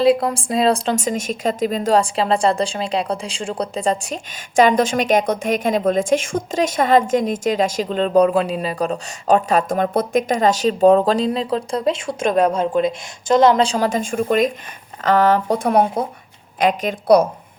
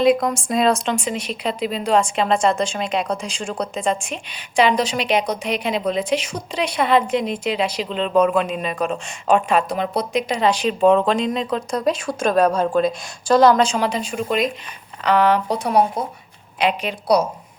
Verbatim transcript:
আসসালামাইকুম স্নেহের অষ্টম শ্রেণীর শিক্ষার্থীবৃন্দ, আজকে আমরা চার দশমিক এক অধ্যায় শুরু করতে যাচ্ছি। চার দশমিক এক অধ্যায় এখানে বলেছে সূত্রের সাহায্যে নিচের রাশিগুলোর বর্গ নির্ণয় করো। অর্থাৎ তোমার প্রত্যেকটা রাশির বর্গ নির্ণয় করতে হবে সূত্র ব্যবহার করে। চলো আমরা সমাধান শুরু করি। প্রথম অঙ্ক একের ক,